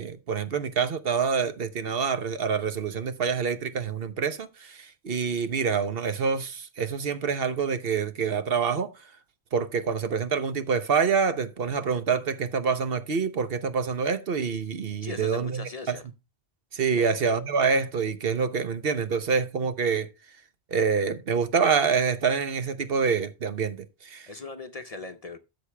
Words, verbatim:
Eh, por ejemplo, en mi caso estaba destinado a, re- a la resolución de fallas eléctricas en una empresa y mira, uno, esos, eso siempre es algo de que, que da trabajo porque cuando se presenta algún tipo de falla te pones a preguntarte qué está pasando aquí, por qué está pasando esto y, Sí, y de eso es de mucha dónde, ciencia. sí, hacia dónde va esto y qué es lo que, ¿me entiendes? Entonces, como que eh, me gustaba eh, estar en ese tipo de, de ambiente. Es un ambiente excelente.